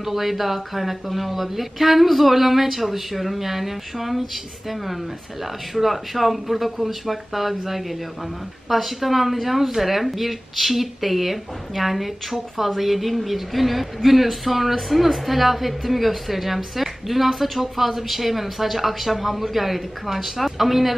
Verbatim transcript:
dolayı da kaynaklanıyor olabilir. Kendimi zorlamaya çalışıyorum yani. Şu an hiç istemiyorum mesela. Şura, şu an burada konuşmak daha güzel geliyor bana. Başlıktan anlayacağınız üzere bir cheat day'i, yani çok fazla yediğim bir günü, günün sonrasını nasıl telafi ettiğimi göstereceğim size. Dün aslında çok fazla bir şey yemedim. Sadece akşam hamburger yedik Kıvanç'la. Ama yine de